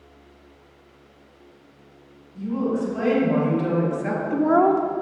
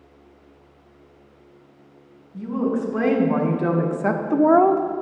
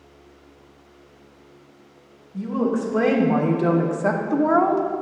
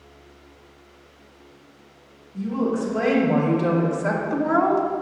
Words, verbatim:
You will explain why you don't accept the world?